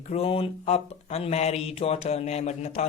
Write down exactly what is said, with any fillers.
grown-up unmarried daughter named Natasha.